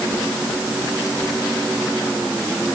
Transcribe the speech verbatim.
(no speech)